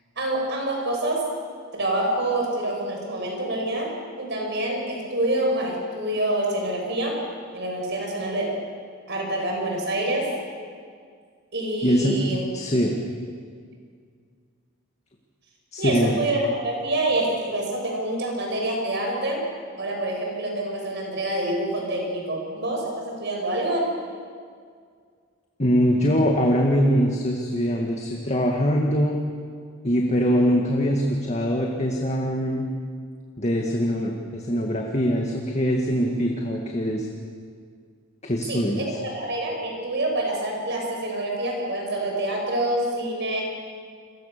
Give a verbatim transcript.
Hago ambas cosas, trabajo, estoy trabajando en este momento en realidad, y también estudio, bueno, estudio escenografía en la Universidad Nacional del Arte acá en Buenos Aires. Y ese, Y, sí, y eso, estudio sí, escenografía y es tipo eso, tengo muchas materias de arte. Ahora, por ejemplo, tengo que hacer una entrega de dibujo técnico. ¿Vos estás estudiando algo? mm, yo ahora mismo no estoy estudiando, estoy trabajando, y pero nunca había escuchado esa mm, de esceno- escenografía. ¿Eso qué significa o qué es, qué Sí, esta es estudias? la carrera que estudio para hacer las escenografías que pueden ser de teatro, cine.